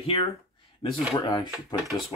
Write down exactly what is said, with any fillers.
here. This is where I should put it this way.